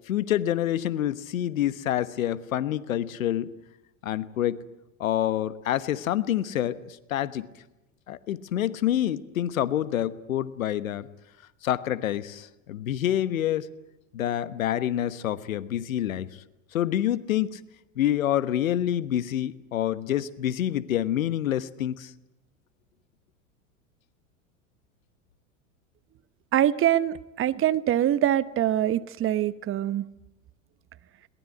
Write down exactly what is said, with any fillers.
Future generation will see this as a funny cultural and quirk or as a something sa- tragic. Uh, it makes me think about the quote by the Socrates, behaviors the barrenness of a busy life. So do you think we are really busy or just busy with their meaningless things? I can I can tell that uh, it's like um,